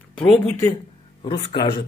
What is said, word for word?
Пробуйте, розкажете.